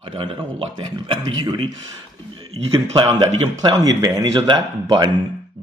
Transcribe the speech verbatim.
I don't at all like the ambiguity. You can play on that. You can play on the advantage of that by